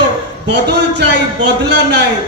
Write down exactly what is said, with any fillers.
বদল চাই, বদলা নাই।